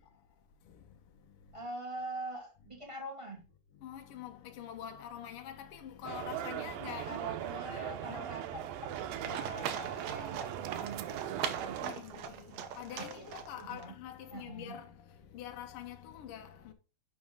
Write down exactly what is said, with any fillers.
Eee, bikin aroma. Oh, cuma eh, cuma buat aromanya Kak, tapi bu kalau rasanya nggak Aromanya pada saat ada ini tuh Kak, alternatifnya biar biar rasanya tuh nggak